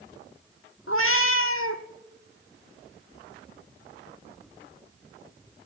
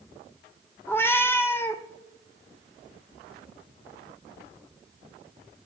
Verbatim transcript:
(no speech)